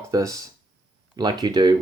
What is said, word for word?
this like you do